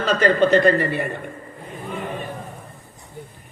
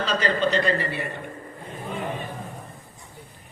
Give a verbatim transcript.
জান্নাতের পথে টেনে নিয়ে যাবে।